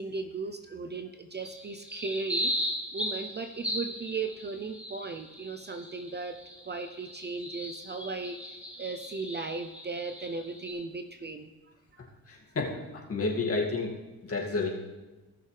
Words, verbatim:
A ghost wouldn't just be scary moment, but it would be a turning point, you know, something that quietly changes how I uh, see life, death, and everything in between. Maybe I think that's the